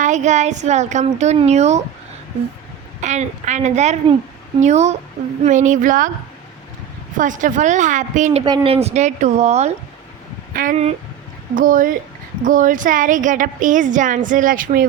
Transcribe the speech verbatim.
Hi guys, welcome to new and another new mini vlog. First of all, happy Independence Day to all. And gold gold saree getup is Jhansi Lakshmi